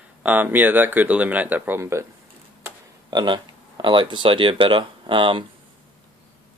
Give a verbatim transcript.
Um, yeah, that could eliminate that problem, but I don't know. I like this idea better. Um,